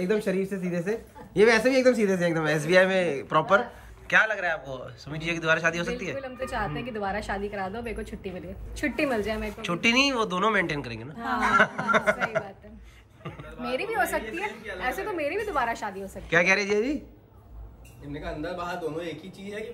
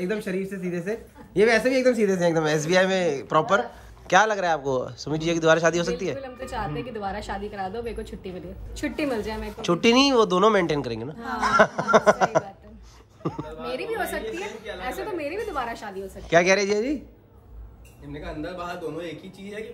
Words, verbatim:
एकदम शरीफ से सीधे से, ये वैसे भी एकदम सीधे से, एकदम एसबीआई में प्रॉपर। क्या लग रहा है आपको सुमित जी की दोबारा शादी हो सकती है? हम तो चाहते हैं कि दोबारा शादी करा दो, मेरे को छुट्टी मिले, छुट्टी मिल जाए मेरे को। छुट्टी नहीं, वो दोनों मेंटेन करेंगे ना। हाँ, सही बात है, मेरी भी हो सकती है ऐसे, तो मेरी भी दोबारा शादी हो सकती है। क्या कह रहे जी? इनका अंदर बाहर दोनों एक ही चीज है कि